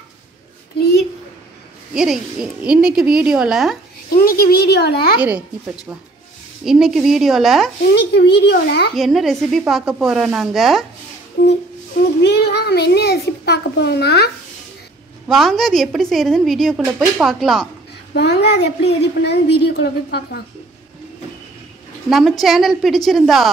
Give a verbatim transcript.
Please இரு. இன்னைக்கு வீடியோவில் இன்னைக்கு வீடியோவில் இரு இப்போ வச்சுக்கலாம். இன்னைக்கு வீடியோவில் இன்னைக்கு வீடியோவில் என்ன ரெசிபி பார்க்க போகிறோம் நாங்கள்? இன்னைக்கு வீடியோவில் நம்ம என்ன ரெசிபி பார்க்க போகிறோம்னா, வாங்க அது எப்படி செய்கிறதுன்னு வீடியோக்குள்ளே போய் பார்க்கலாம். வாங்க அது எப்படி ரெடி பண்ணாலும் வீடியோக்குள்ளே போய் பார்க்கலாம். நம்ம சேனல் பிடிச்சிருந்தா